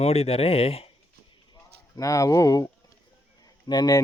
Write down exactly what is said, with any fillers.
ನೋಡಿದರೆ ನಾವು ನೆನ್ನೆ